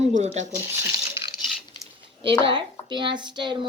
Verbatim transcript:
গুঁড়োটা করছি। এবার পেঁয়াজটা এর